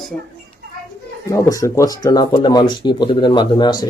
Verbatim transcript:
অবশ্যই কষ্ট না করলে মানুষ কি প্রতিবেদনের মাধ্যমে আসে?